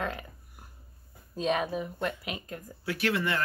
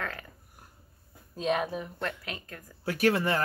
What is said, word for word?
Yeah, the wet paint gives it. But given that,